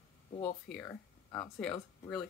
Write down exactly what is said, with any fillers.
wolf here. Um, so yeah, it was really